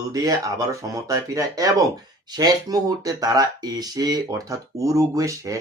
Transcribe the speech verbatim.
দিয়ে আবারও সমতায় ফিরায় এবং শেষ মুহূর্তে তারা এসে অর্থাৎ উরুগুয়ে শেষ